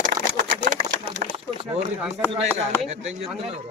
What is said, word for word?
ఇంకొకటి మా దృష్టికి వచ్చినటువంటి